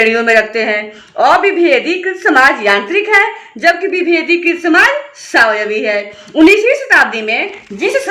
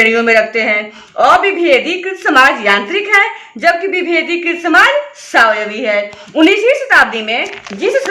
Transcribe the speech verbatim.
श्रेणियों में रखते हैं। अविभेदीकृत समाज यांत्रिक है जबकि विभेदीकृत समाज स्वावयवी है। उन्नीसवीं शताब्दी में जिस